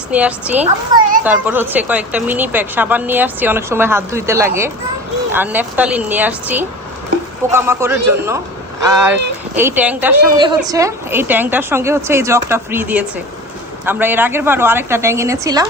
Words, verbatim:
নিয়ে আসছি, তারপর হচ্ছে কয়েকটা মিনি প্যাক সাবান নিয়ে আসছি, অনেক সময় হাত ধুইতে লাগে। আর নেফতালিন নিয়ে আসছি পোকামাকড়ের জন্য। আর এই ট্যাঙ্কটার সঙ্গে হচ্ছে এই ট্যাঙ্কটার সঙ্গে হচ্ছে এই জগটা ফ্রি দিয়েছে। আমরা এর আগের বারও আরেকটা ট্যাঙ্ক এনেছিলাম,